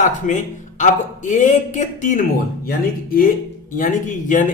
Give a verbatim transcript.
साथ में आपको ए के तीन मोल यानी कि ए यानी कि